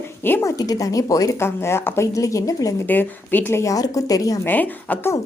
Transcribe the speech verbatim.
ஏமாற்றிட்டு தானே போயிருக்காங்க. அப்போ இதில் என்ன விளங்குது? வீட்டில் யாருக்கும் தெரியாமல் அக்கா